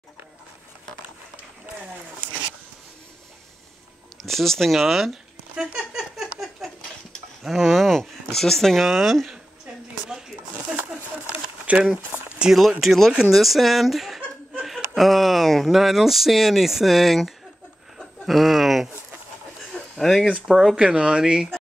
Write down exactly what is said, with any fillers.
Is this thing on? I don't know. Is this thing on? Jen, do you look it? Jen, do you look? Do you look in this end? Oh no, I don't see anything. Oh, I think it's broken, honey.